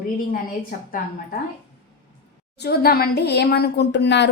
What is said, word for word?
Reading అనేది చెప్తా అనమాట. చూద్దామండి ఏమనుకుంటున్నారు.